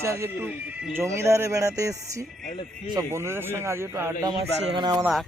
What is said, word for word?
আজকে একটু জমিদারে বেড়াতে এসেছি সব বন্ধুদের সঙ্গে আজকে একটু আড্ডা মারছি এখানে আমাদের